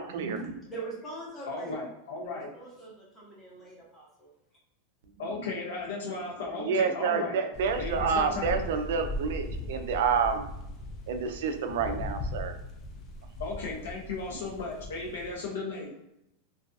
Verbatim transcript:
Clear. The response of all right, all right. The responses are coming in late, Apostle. Okay, uh, that's what I thought. Okay, yes, sir. Right. That, there's a uh, there's a little glitch in the um in the system right now, sir. Okay, thank you all so much. Amen. There's some delay.